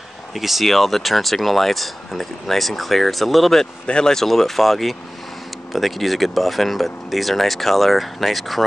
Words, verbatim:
You can see all the turn signal lights, and they're nice and clear. It's a little bit, the headlights are a little bit foggy, but they could use a good buffing. But these are nice color, nice chrome.